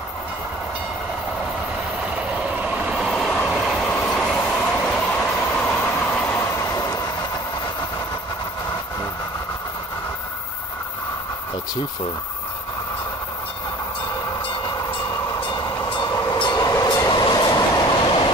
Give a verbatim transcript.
A twofer.